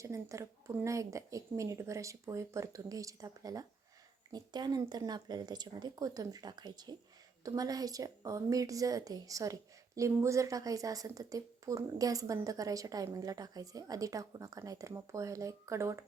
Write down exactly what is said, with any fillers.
त्यानंतर पुन्हा एकदा एक मिनिटभर असे पोहे परतून घ्यायचे आपल्याला आणि त्यानंतर ना आपल्याला त्याच्यामध्ये कोथिंबीर टाकायची. तुम्हाला ह्याच्या मीठ जर ते सॉरी लिंबू जर टाकायचं असेल तर ते पूर्ण गॅस बंद करायच्या टायमिंगला टाकायचं आहे, आधी टाकू नका, नाहीतर मग पोह्याला एक कडवट